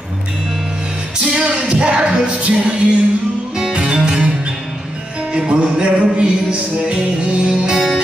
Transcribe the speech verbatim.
till it happens to you, it will never be the same.